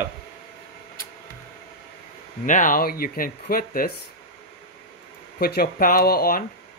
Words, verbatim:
Now you can quit this, put your power on,